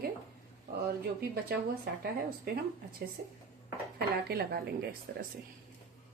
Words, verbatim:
और जो भी बचा हुआ साटा है उस पर हम अच्छे से फैला के लगा लेंगे इस तरह से।